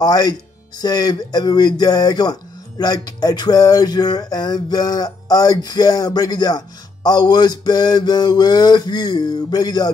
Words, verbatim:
I save every day. Come on. Like a treasure, and then I can't break it down. I will spend them with you. Break it down.